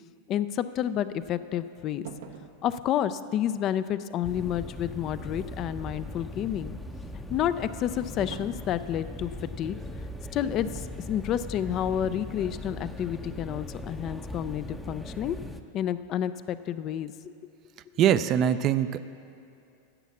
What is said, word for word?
in subtle but effective ways. Of course, these benefits only merge with moderate and mindful gaming, not excessive sessions that lead to fatigue. Still, it's interesting how a recreational activity can also enhance cognitive functioning in unexpected ways. Yes, and I think